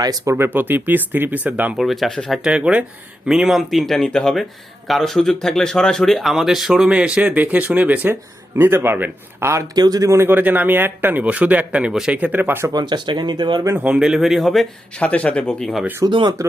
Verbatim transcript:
Price পড়বে প্রতি piece three পিসের দাম পড়বে চারশো ষাট টাকা করে, মিনিমাম তিনটা নিতে হবে। কারো সুযোগ থাকলে সরাসরি আমাদের শোরুমে এসে দেখে শুনে বেছে নিতে পারবেন। আর কেউ যদি মনে করে যে আমি একটা নিব, শুধু একটা নিব, সেই ক্ষেত্রে পাঁচশো পঞ্চাশ টাকায় নিতে পারবেন, হোম ডেলিভারি হবে, সাথে সাথে বুকিং হবে। শুধুমাত্র